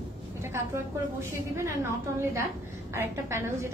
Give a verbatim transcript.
এটা কাট ওয়ার্ক করে বসিয়ে দিবেন। আর নট অনলি দ্যাট, আর একটা প্যানেল যেটা